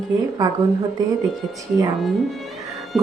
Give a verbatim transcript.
পাগল হতে দেখেছি আমি।